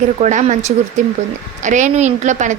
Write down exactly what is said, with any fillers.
దగ్గర కూడా మంచి గుర్తింపు ఉంది. రేణు ఇంట్లో పని